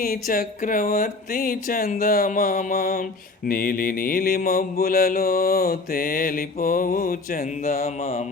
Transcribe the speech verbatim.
చక్రవర్తి చందమామ నీలి నీలి మబ్బులలో తేలిపోవు చందమామ.